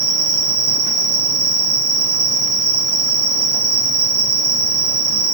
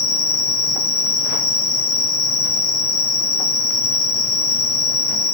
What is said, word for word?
(no speech)